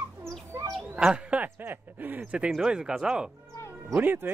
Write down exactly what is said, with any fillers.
Você tem dois no casal? Bonito, hein?